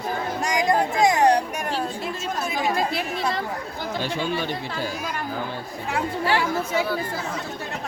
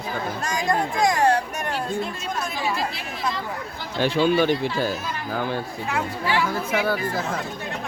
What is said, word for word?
সুন্দরী পিঠা নাম